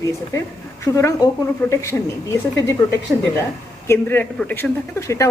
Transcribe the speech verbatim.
BSF এর, সুতরাং ও কোনো প্রোটেকশন নেই। বিএসএফ এর যে প্রোটেকশন, যেটা কেন্দ্রের একটা প্রোটেকশন থাকে, তো সেটা